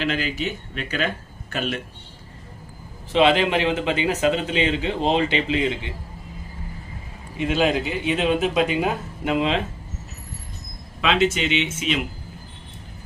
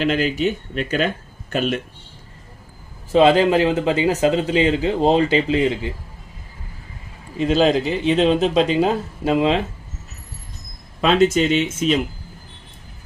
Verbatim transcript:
நகைக்கு வைக்கிற கல். ஸோ அதே மாதிரி வந்து பார்த்திங்கன்னா சதுரத்துலேயும் இருக்குது, ஓவல் டைப்லேயும் இருக்குது, இதெல்லாம் இருக்குது. இது வந்து பார்த்திங்கன்னா நம்ம பாண்டிச்சேரி சிஎம்